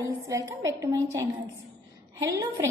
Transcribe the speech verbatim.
Welcome back to my channels. Hello friends.